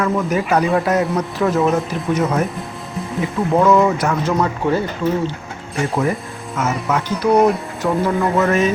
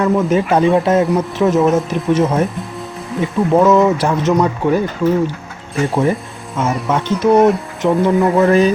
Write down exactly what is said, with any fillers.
তার মধ্যে টালিভাটায় একমাত্র জগদ্ধাত্রী পুজো হয় একটু বড় জাঁকজমাট করে, একটু এ করে। আর বাকি তো চন্দননগরে